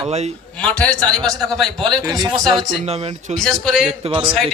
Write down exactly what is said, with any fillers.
মাঠের চারিপাশে দেখো ভাই বলের খুব সমস্যা হচ্ছে, বিশেষ করে